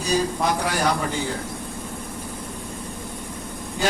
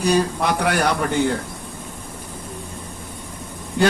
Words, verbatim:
की मात्रा यहाँ बढ़ी है।